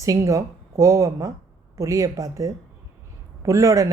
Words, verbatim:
சிங்கம் கோவமாக புலியை பார்த்து புல்லோட